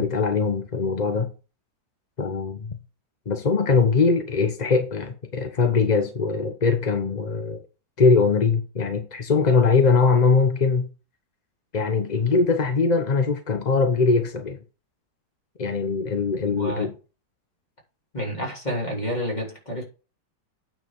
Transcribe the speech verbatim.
بيتقال عليهم في الموضوع ده. ف... بس هما كانوا جيل يستحقوا يعني، فابريجاز وبيركام وتيري اونري، يعني تحسهم كانوا لعيبه نوعا ما ممكن. يعني الجيل ده تحديدا انا اشوف كان اقرب جيل يكسب يعني. يعني ال ال ال ال- ومن أحسن الأجيال اللي جت في التاريخ.